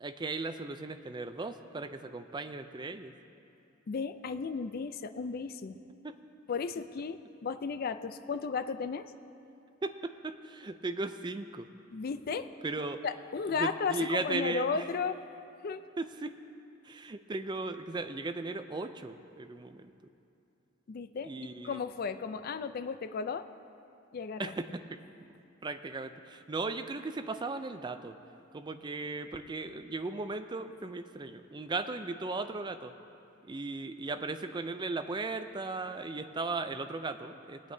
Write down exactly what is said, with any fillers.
Aquí ahí la solución es tener dos para que se acompañen entre ellos. Ve, ahí empieza un vicio. Por eso es que vos tenés gatos. ¿Cuántos gatos tenés? Tengo cinco. ¿Viste? Pero un gato hace como tener... el otro. Sí. Tengo, o sea, llegué a tener ocho en un momento. ¿Viste? Y... ¿Cómo fue? Como, ah, no tengo este color. Y agarré. Prácticamente. No, yo creo que se pasaban el dato. Como que, porque llegó un momento, fue muy extraño. Un gato invitó a otro gato. Y, y apareció con él en la puerta. Y estaba el otro gato. Estaba